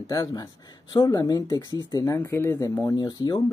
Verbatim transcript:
fantasmas, solamente existen ángeles, demonios y hombres.